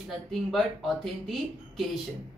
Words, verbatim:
nothing but authentication.